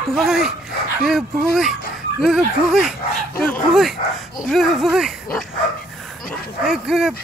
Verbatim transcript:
boy, good boy, good boy, good boy, good boy, good boy.